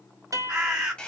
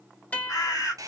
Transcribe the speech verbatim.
(no speech)